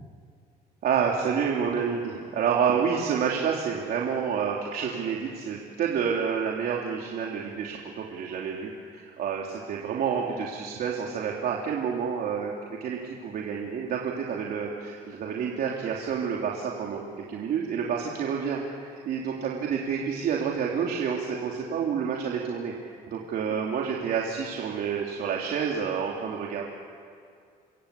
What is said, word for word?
Ah, salut mon ami. Alors euh, oui, ce match-là, c'est vraiment euh, quelque chose d'inédit. C'est peut-être le- la meilleure demi-finale de Ligue des Champions que j'ai jamais vue. Euh, c'était vraiment rempli de suspense. On savait pas à quel moment euh, quelle équipe pouvait gagner. D'un côté, tu avais le, t'avais l'Inter qui assomme le Barça pendant quelques minutes et le Barça qui revient. Et donc tu avais des péripéties à droite et à gauche et on sait, on sait pas où le match allait tourner. Donc euh, moi, j'étais assis sur, mes, sur la chaise euh, en train de regarder.